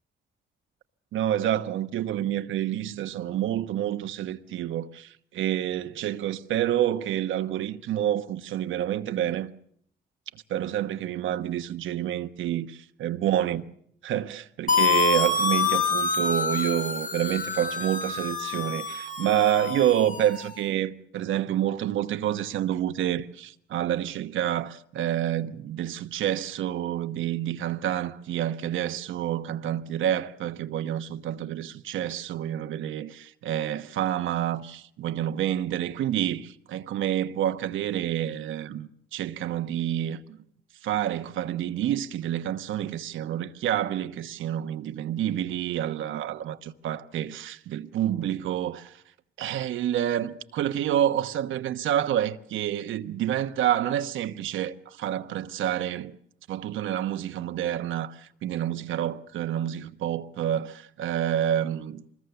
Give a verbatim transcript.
No, esatto, anch'io con le mie playlist sono molto molto selettivo e cerco, spero che l'algoritmo funzioni veramente bene. Spero sempre che mi mandi dei suggerimenti eh, buoni, perché altrimenti appunto io veramente faccio molta selezione. Ma io penso che, per esempio, molte, molte cose siano dovute alla ricerca eh, del successo dei, dei cantanti, anche adesso cantanti rap che vogliono soltanto avere successo, vogliono avere eh, fama, vogliono vendere, quindi è come può accadere, eh, cercano di fare, fare dei dischi, delle canzoni che siano orecchiabili, che siano quindi vendibili alla, alla maggior parte del pubblico. Eh, il- quello che io ho sempre pensato è che eh, diventa, non è semplice far apprezzare, soprattutto nella musica moderna, quindi nella musica rock, nella musica pop, ehm,